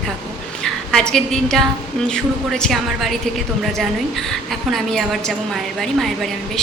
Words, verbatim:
থাকো। আজকের দিনটা শুরু করেছি আমার বাড়ি থেকে, তোমরা জানোই। এখন আমি আবার যাব মায়ের বাড়ি। মায়ের বাড়ি আমি বেশ